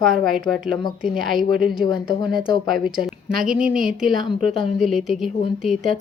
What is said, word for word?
फार वाईट वाटलं. मग तिने आई वडील जिवंत होण्याचा उपाय विचारला. नागिनीने तिला अमृत आणून दिले. ते घेऊन ती त्याच